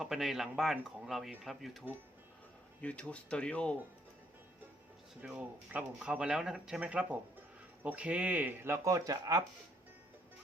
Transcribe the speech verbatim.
เข้าไปในหลังบ้านของเราเองครับ YouTube YouTube Studio Studio ครับผมเข้ามาแล้วนะใช่ไหมครับผมโอเคแล้วก็จะอัพ